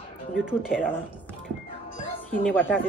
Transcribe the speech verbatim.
YouTube ထည့်တာလားဒီနေ့ပါတာ